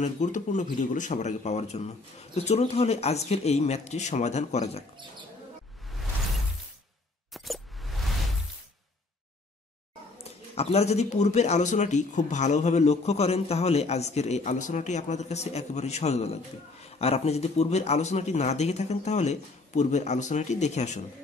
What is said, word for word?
গুরুত্বপূর্ণ ভিডিওগুলো সবার আগে পাওয়ার জন্য। তো চলুন তাহলে আজকের এই ম্যাথটির সমাধান করা যাক। আপনারা যদি পূর্বের আলোচনাটি খুব ভালোভাবে লক্ষ্য করেন তাহলে আজকের এই আলোচনাটি আপনাদের কাছে একেবারেই সহজ লাগবে। আর আপনি যদি পূর্বের আলোচনাটি না দেখে থাকেন তাহলে পূর্বের আলোচনাটি দেখে আসুন।